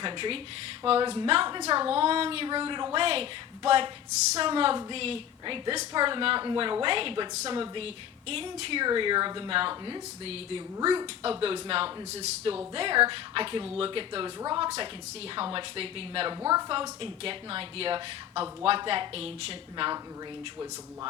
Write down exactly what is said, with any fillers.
country. Well, those mountains are long eroded away, but some of the, right, this part of the mountain went away, but some of the interior of the mountains, the, the root of those mountains is still there. I can look at those rocks, I can see how much they've been metamorphosed and get an idea of what that ancient mountain range was like.